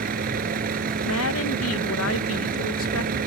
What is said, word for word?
Had indeed what I be to expect